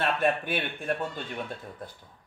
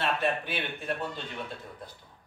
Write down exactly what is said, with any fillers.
आपल्या प्रिय व्यक्तीला पण तो जिवंत ठेवत असतो.